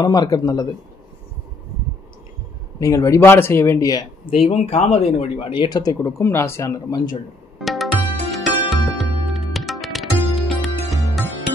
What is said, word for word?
கவனமாக இருக்கிறது நல்லது. நீங்கள் வழிபாடு செய்ய வேண்டிய தெய்வம் காமதேனு வழிபாடு. ஏற்றத்தை கொடுக்கும் ராசியான மஞ்சள்.